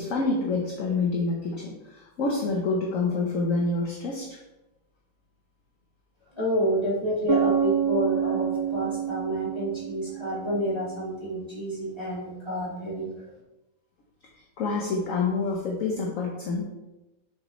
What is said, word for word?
It's funny to experiment in the kitchen. What's your go to comfort food when you're stressed? Oh, definitely a big bowl of pasta, mac and cheese, carbonara, something cheesy and carb heavy. Classic, I'm more of a pizza person.